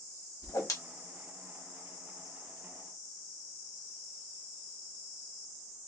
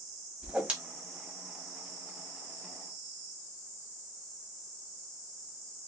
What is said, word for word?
(no speech)